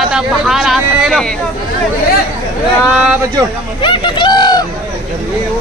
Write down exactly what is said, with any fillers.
बाहर आ सकते हैं बच्चों।